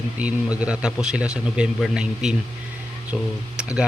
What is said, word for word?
magtatapos sila sa November nineteen. So aga